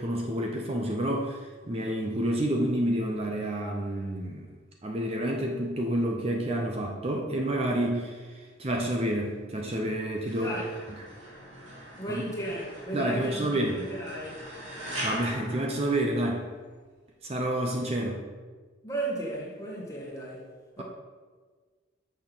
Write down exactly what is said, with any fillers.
conosco quelli più famosi, però mi hai incuriosito, quindi mi devo andare a, a vedere veramente tutto quello che, che hanno fatto e magari ti faccio sapere, ti faccio sapere, ti do... Volentieri. Dai, ti faccio sapere. Vabbè, ti faccio sapere, dai. Sarò sincero. Volentieri, volentieri, dai.